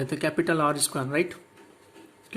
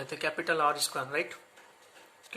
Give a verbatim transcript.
the capital R square, right?